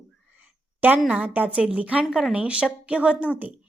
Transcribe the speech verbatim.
त्यांना त्याचे लिखाण करणे शक्य होत नव्हते.